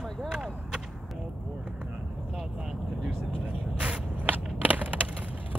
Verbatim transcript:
Oh my god. Oh boy, not, not conducive to that.